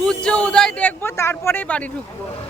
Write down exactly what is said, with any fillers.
সূর্য উদয় দেখবো, তারপরেই বাড়ি ঢুকবো।